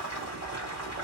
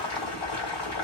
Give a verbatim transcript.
(no speech)